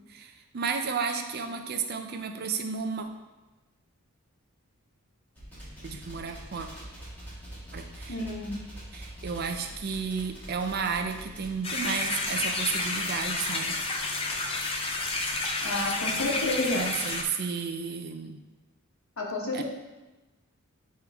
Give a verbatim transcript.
Mas eu acho que é uma questão que me aproximou mal. Eu tive que morar fora. Hum. Eu acho que é uma área que tem muito mais essa possibilidade, sabe? Ah, com certeza. Não sei se... Ah, com certeza. É.